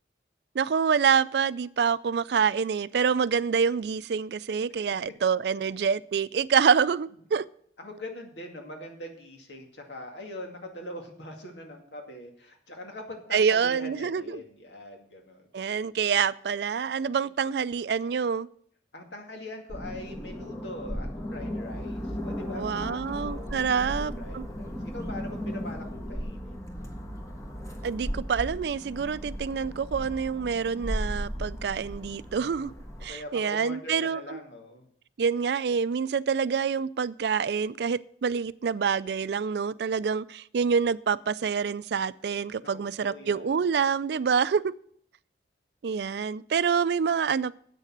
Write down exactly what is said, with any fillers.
Naku, wala pa, 'di pa ako kumakain, eh, pero maganda yung gising kasi kaya ito energetic. Ikaw? Mm. Ako gano'n din 'no, maganda gising tsaka ayun nakadalawang baso na ng kape, tsaka nakapagtanghalian Ayun. na din, 'yan gano'n. Ayan, kaya pala. Ano bang tanghalian niyo? Ang tanghalian ko ay menudo at fried rice. Oh, 'di ba masarap yung Wow, menudo tsaka sarap. fried rice. Ikaw ba, ano bang binabalak mong kainin? Ah, di ko pa alam, eh, siguro titingnan ko kung ano yung meron na pagkain dito. O kaya baka Ayan, umorder ka pero na lang 'no? yan nga, eh, minsan talaga yung pagkain kahit maliit na bagay lang 'no, talagang yun yung nagpapasaya rin sa'tin kapag Naku, totoo masarap yung 'yan. ulam, 'di ba? Yan, pero may mga ano